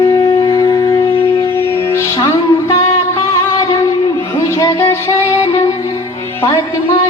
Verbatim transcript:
शान्ताकारं भुजगशयनं Padma